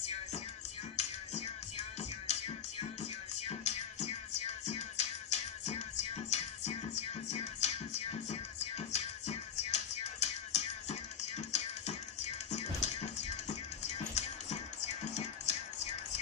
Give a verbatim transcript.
(no speech)